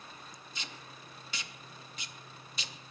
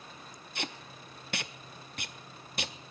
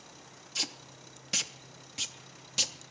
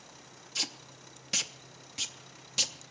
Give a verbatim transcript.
(no speech)